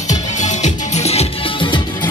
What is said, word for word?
(no speech)